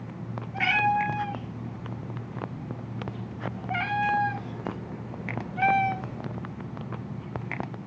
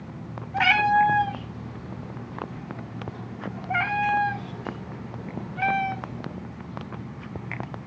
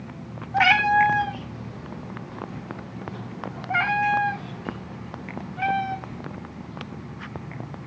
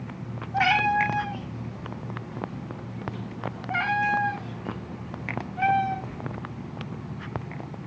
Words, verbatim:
(no speech)